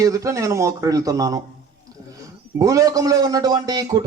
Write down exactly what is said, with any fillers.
ఎదుట నేను మోకరిల్లుతున్నాను. భూలోకంలో ఉన్నటువంటి